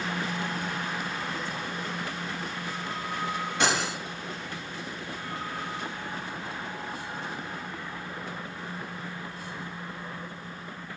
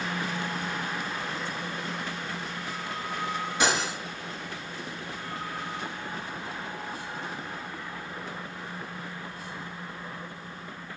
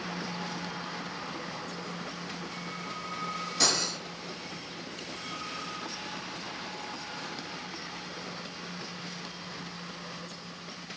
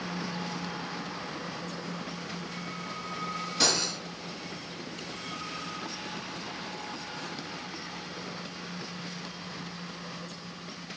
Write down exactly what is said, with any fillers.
(no speech)